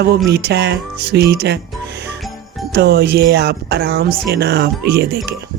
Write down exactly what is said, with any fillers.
वो मीठा है, स्वीट है। तो ये आप आराम से ना आप ये देखें।